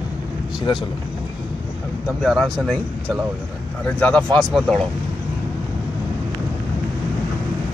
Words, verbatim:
सीधा चलो, एकदम भी आराम से नहीं चला हो जा रहा है। अरे ज़्यादा फास्ट मत दौड़ो।